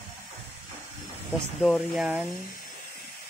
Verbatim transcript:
Tapos durian.